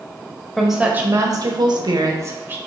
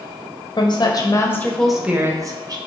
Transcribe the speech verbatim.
From such masterful spirits